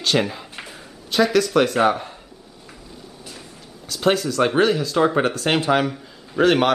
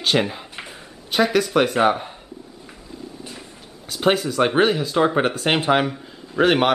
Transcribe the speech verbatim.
Kitchen. Check this place out. This place is like really historic, but at the same time really modern.